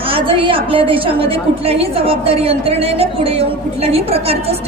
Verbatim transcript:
आजही आपल्या देशामध्ये कुठल्याही जबाबदारी यंत्रणेने पुढे येऊन कुठल्याही प्रकारचं